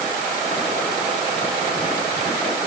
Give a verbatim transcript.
(no speech)